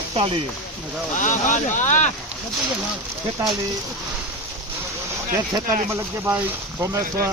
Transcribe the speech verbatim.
Tali. Tali. Tali malag ke bhai. Commerce